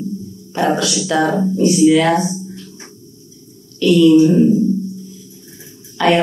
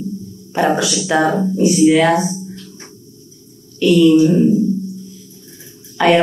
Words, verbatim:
para proyectar mis ideas. Y hay